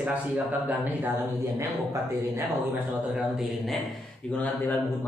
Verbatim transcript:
එකක් සීගක්වත් ගන්න හිතාගන්න විදියක් නැහැ. මොකක්වත් තේරෙන්නේ නැහැ. පහුගිය ප්‍රශ්න පත්‍ර කරාම තේරෙන්නේ නැහැ. ඉගෙනගත් දේවල් මුකුත්